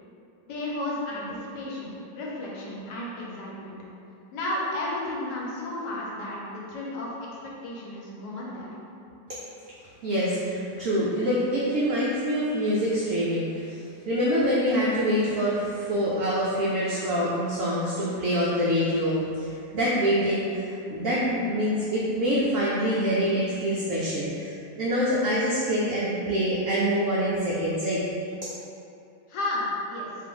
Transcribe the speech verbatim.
There was anticipation, reflection, and excitement. Now everything comes so fast that the thrill of expectation is gone there. Yes, true. Like it reminds me of music streaming. Remember when we had to wait for for our favorite song, songs to play on the radio? That waiting, that means it made finally hearing it feel special. And also, I just click and play and move on in seconds. Like, Ha! Yes.